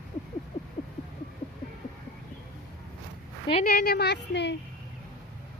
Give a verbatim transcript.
Ini ini Mas nih.